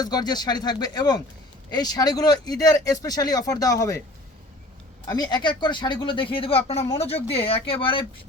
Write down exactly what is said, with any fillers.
Gorgeous sari থাকবে এবং এই শাড়িগুলো ঈদের স্পেশালি অফার দেওয়া হবে। আমি এক এক করে শাড়িগুলো দেখিয়ে দেবো, আপনারা মনোযোগ দিয়ে একেবারে